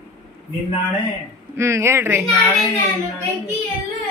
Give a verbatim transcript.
ನಿನ್ನಾಣೆ ಹ್ಮ್ ಹೇಳ್ರಿ.